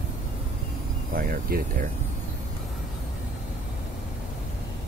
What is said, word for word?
Well, I gotta get it there.